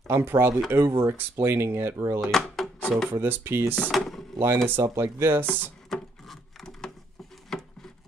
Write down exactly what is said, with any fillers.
I'm probably over explaining it really. So for this piece, line this up like this.